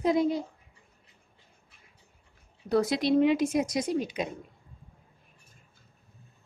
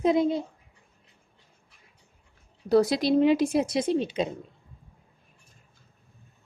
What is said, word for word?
करेंगे। दो से तीन मिनट इसे अच्छे से बीट करेंगे।